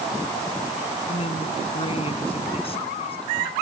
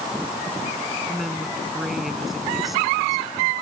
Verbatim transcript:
And then with the grave is a big